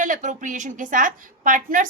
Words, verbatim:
appropriation के साथ partners